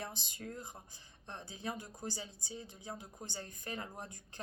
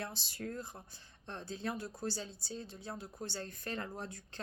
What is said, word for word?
Bien sûr, euh, des liens de causalité, de liens de cause à effet, la loi du